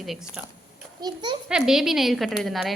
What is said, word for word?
இது எக்ஸ்ட்ரா. இது baby nail cutter இது நிறைய